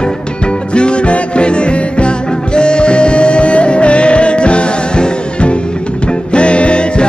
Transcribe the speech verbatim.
Hey,